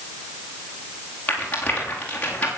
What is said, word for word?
(no speech)